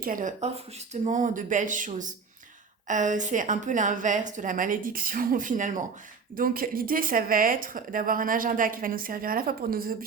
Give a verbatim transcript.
qu'elle offre justement de belles choses. Euh, c'est un peu l'inverse de la malédiction finalement. Donc l'idée, ça va être d'avoir un agenda qui va nous servir à la fois pour nos objectifs,